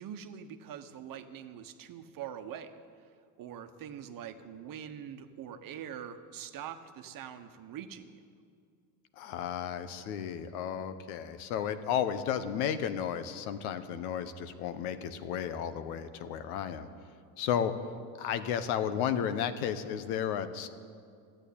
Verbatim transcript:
usually because the lightning was too far away, or things like wind or air stopped the sound from reaching you. I see. Okay. So it always does make a noise. Sometimes the noise just won't make its way all the way to where I am. So I guess I would wonder in that case, is there a